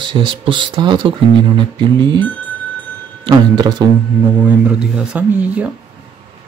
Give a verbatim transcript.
Si è spostato, quindi non è più lì. Ah, è entrato un nuovo membro della famiglia.